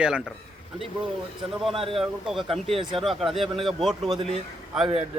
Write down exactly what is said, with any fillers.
చేయాలంటారు? అంటే ఇప్పుడు చంద్రబాబు నాయుడు గారు కూడా ఒక కమిటీ వేశారు, అక్కడ అదే విధంగా బోట్లు వదిలి అవి